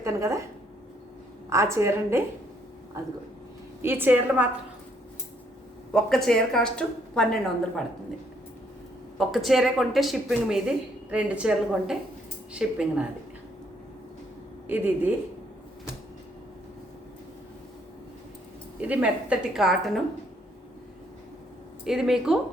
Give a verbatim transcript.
చెప్తాను కదా ఆ చీర అండి. అదిగో ఈ చీరలు మాత్రం ఒక్క చీర కాస్ట్ పన్నెండు వందలు పడుతుంది. ఒక్క చీర కొంటే షిప్పింగ్ మీది, రెండు చీరలు కొంటే షిప్పింగ్ నాది. ఇది ఇది ఇది మెత్తటి కాటను. ఇది మీకు